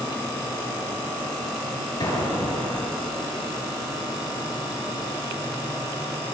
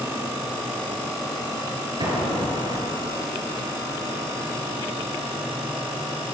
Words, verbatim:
(no speech)